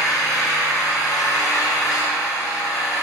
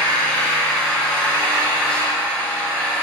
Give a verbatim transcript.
(no speech)